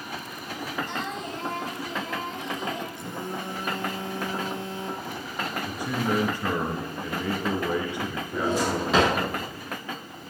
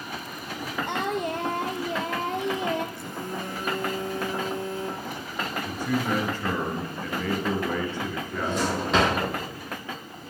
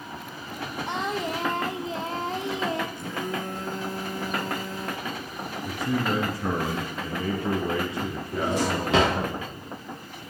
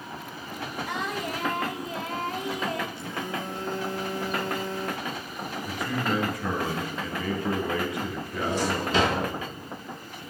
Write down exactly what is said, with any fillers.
Oh yeah, yeah, yeah. The two men turned and made their way to the cabin.